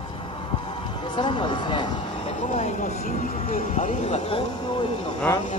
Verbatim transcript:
さらにはですね、都内の新宿あるいは東京駅のターミナル